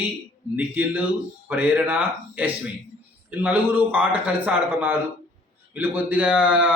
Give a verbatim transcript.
నిఖిల్, ప్రేరణ, యష్మి, వీళ్ళు నలుగురు ఒక ఆట కలిసి ఆడుతున్నారు. వీళ్ళు కొద్దిగా